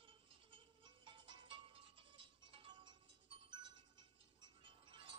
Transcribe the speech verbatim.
(no speech)